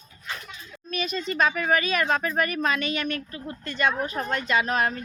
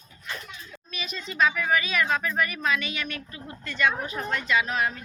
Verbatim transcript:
আমি এসেছি বাপের বাড়ি, আর বাপের বাড়ি মানেই আমি একটু ঘুরতে যাব, সবাই জানো। আর আমি